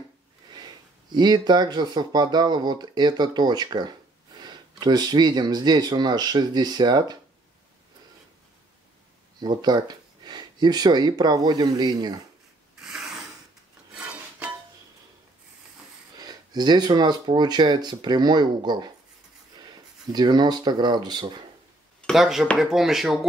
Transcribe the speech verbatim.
И также совпадала вот эта точка. То есть видим, здесь у нас шестьдесят. Вот так. И все, и проводим линию. Здесь у нас получается прямой угол девяносто градусов. Также при помощи угла